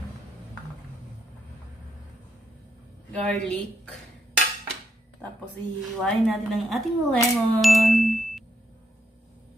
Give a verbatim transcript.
garlic. Tapos ihiwain natin ang ating lemon.